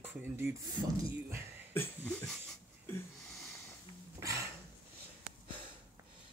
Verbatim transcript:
Quinn, dude, fuck you.